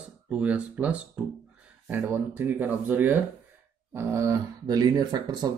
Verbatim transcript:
two s plus two. And one thing you can observe here, uh, the linear factors of